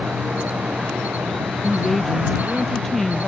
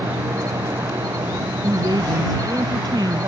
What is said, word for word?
Engaging to entertain